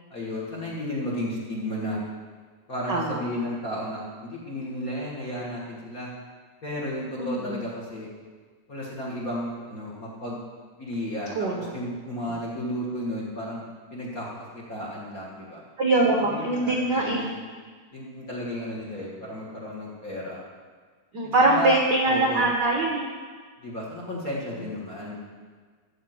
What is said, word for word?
Ayun, sanay din yung maging stigma na parang Tama. sasabihin ng tao na, "Hindi pinili nila yan, hayaan natin sila." Pero yung totoo Mm. talaga kasi wala silang ibang ano, mapagpilian tapos Oo. yung yung mga nagluluto nun parang pinagkakakitaan lang, 'di ba? Kaya nga, yun din nga, eh. Yun din talaga yung ano nila, eh, para magkaroon ng pera. Hmm, Minsan parang nga bente nga lang oo. ata yun, eh. 'Di ba, nakakonsensya din naman.